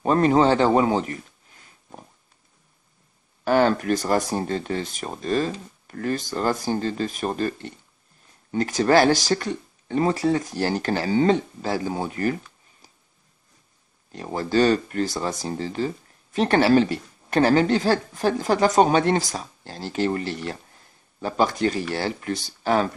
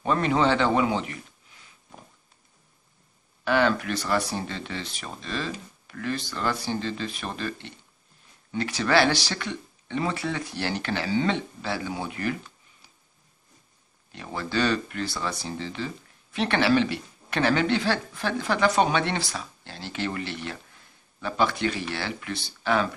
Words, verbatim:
ومن هو هذا هو الموديل un plus racine de deux sur deux plus racine de deux sur deux i. نكتبها على الشكل المثلثي، يعني كنعمل بهذا الموديول هو deux plus racine de deux. فين كنعمل به؟ كنعمل به فهاد فهاد لا فورم هادي نفسها، يعني كيولي هي لا بارتي ريال بلس un